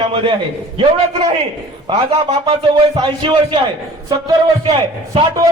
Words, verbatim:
आहे. एवढंच नाही, माझा बापाचं वय ऐंशी वर्ष आहे, सत्तर वर्ष आहे, साठ वर्ष